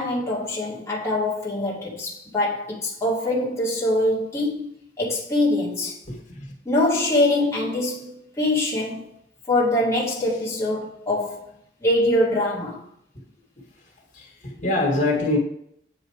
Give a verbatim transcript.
infinite option at our fingertips, but it's often the solitary experience. No sharing anticipation for the next episode of radio drama. Yeah, exactly.